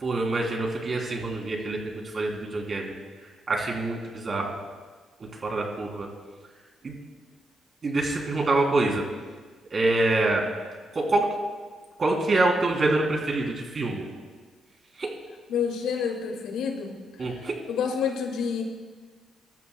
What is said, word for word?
Pô, eu imagino, eu fiquei assim quando vi aquele que eu te falei do videogame. Achei muito bizarro, muito fora da curva. E, e deixa eu te perguntar uma coisa. É, qual, qual, qual que é o teu gênero preferido de filme? Meu gênero preferido? Hum. Eu gosto muito de